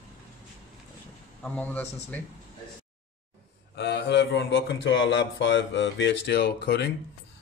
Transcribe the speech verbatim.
I'm Mohammed Hassan Salim. Uh, hello everyone, welcome to our Lab five uh, V H D L coding.